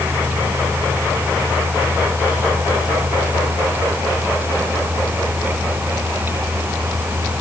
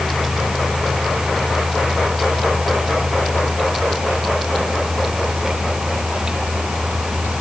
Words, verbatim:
(no speech)